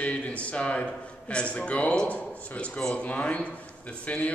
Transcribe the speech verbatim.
shade inside has the gold, so it's gold lined. The finial